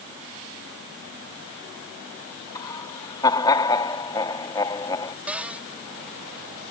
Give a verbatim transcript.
(no speech)